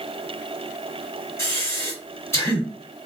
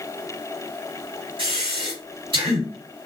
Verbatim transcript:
(no speech)